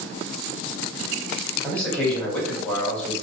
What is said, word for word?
On this occasion, I waited a while as we